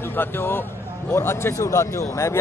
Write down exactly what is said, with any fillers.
उठाते हो और अच्छे से उठाते हो। मैं भी